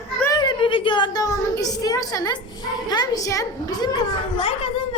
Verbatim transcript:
Böyle bir videodan devamını istiyorsanız hem bizim kanalına like atın